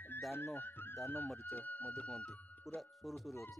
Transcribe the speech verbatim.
ଦାନ ଦାନ ମରିଚ ମଧ୍ୟ କୁହନ୍ତି, ପୁରା ସରୁ ସରୁ ଅଛି।